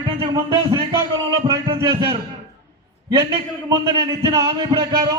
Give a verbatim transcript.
ప్రకటించక ముందే శ్రీకాకుళంలో ప్రకటన చేశారు. ఎన్నికలకు ముందు నేను ఇచ్చిన హామీ ప్రకారం